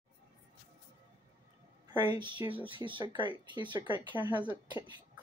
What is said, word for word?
Praise Jesus. He's so great. He's so great. Can't hesitate.